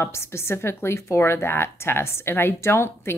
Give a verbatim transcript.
up specifically for that test. And I don't think